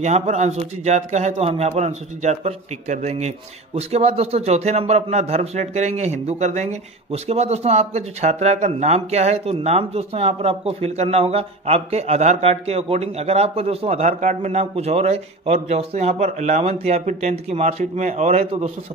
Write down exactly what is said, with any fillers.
यहाँ पर अनुसूचित जात का है तो हम यहाँ पर अनुसूचित जात पर टिक कर देंगे। उसके बाद दोस्तों चौथे नंबर अपना धर्म सिलेक्ट करेंगे, हिंदू कर देंगे। उसके बाद दोस्तों आपके जो छात्रा का नाम क्या है, तो नाम दोस्तों यहाँ पर आपको फिल करना होगा आपके आधार कार्ड के अकॉर्डिंग। अगर आपको दोस्तों आधार कार्ड में नाम कुछ और है और दोस्तों यहाँ पर इलेवंथ या फिर टेंथ की मार्कशीट में और है तो दोस्तों